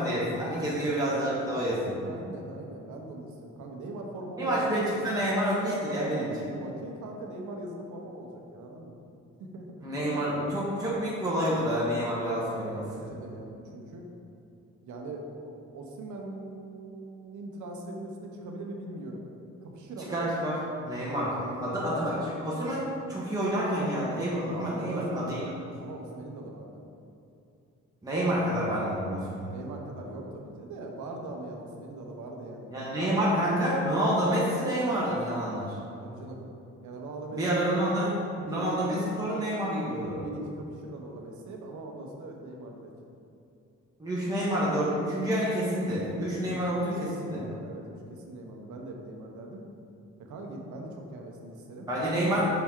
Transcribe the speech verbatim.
అన్ని కెదిగే వ్యాధులతో వేస్తుంది నీ వాటి పెంచుకున్న నేమాలు వచ్చేది అభించి నేమాలు çok çok büyük bir olay bu da Neymar biraz oynaması. Yani Osimhen'in transferinin üstüne çıkabilir mi bilmiyorum. Kapışır ama. Çıkar çıkar. Neymar. Adı adı var. Osimhen çok iyi oynarken ya. Neymar ama Neymar adı değil. Ama Osimhen'in adı var. Neymar kadar var mı? Neymar kadar yok tabii de vardı ama ya. Osimhen'in adı vardı ya. Yani Neymar kanka ne oldu? Messi Neymar'dı bir zamanlar. Canım. Yani Ronaldo Messi. Bir ara Ronaldo Ronaldo Messi sonra Neymar gibi. Üç Neymar da üçüncü yani kesinti. Üç Neymar olduğu kesinti. Kesin Neymar. Ben de Neymar derdim. Ve kanka ben de çok gelmesini isterim. Bence Neymar